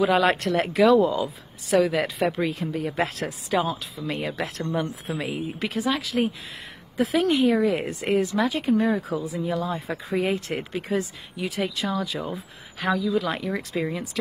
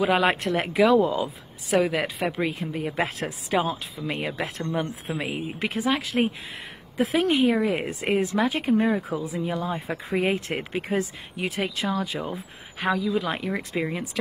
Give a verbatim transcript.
would I like to let go of so that February can be a better start for me, a better month for me? Because actually the thing here is, is magic and miracles in your life are created because you take charge of how you would like your experience to